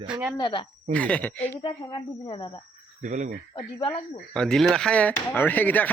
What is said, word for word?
হেঙান NEDA এইকেইটা হেঙান দিবি না দাদা দিব লাগিব অ দিবা লাগিব অ দিলে নাখায় আৰু সেইকেইটা